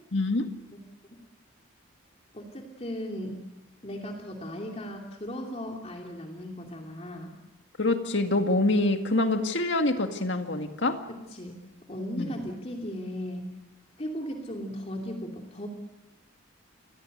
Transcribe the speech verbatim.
음? 어쨌든 내가 더 나이가 들어서 아이를 낳는 거잖아. 그렇지. 너 몸이 그만큼 칠 년이 더 지난 거니까. 그치? 언니가 음. 느끼기에 회복이 좀 더디고 뭐 더